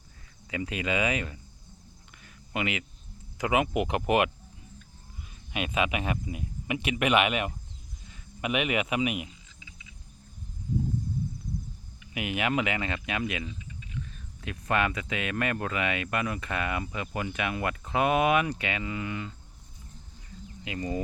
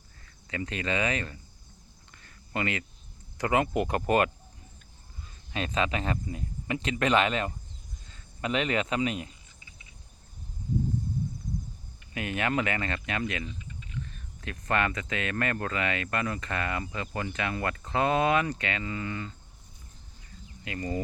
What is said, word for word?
เต็มที่เลยพวกนี้ทดลองปลูกข้าวโพดให้สัตว์นะครับนี่มันกินไปหลายแล้วมันเลยเหลือซ้ำนี่นี่ย้ำมาแรงนะครับย้ำเย็นที่ฟาร์มเตๆแม่บุไรบ้านนวลขาอำเภอพลจังหวัดขอนแก่นนี่หมู